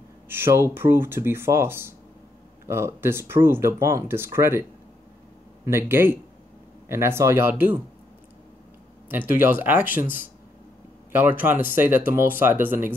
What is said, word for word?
show, prove to be false, uh, disprove, debunk, discredit, negate. And that's all y'all do. And through y'all's actions, y'all are trying to say that the Most High doesn't exist.